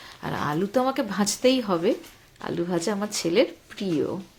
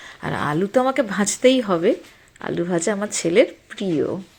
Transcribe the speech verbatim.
আর আলু তো আমাকে ভাজতেই হবে, আলু ভাজা আমার ছেলের প্রিয়।